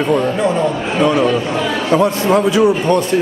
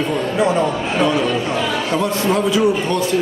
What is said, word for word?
Before that? No, no. No, no. no. And what, what would you propose to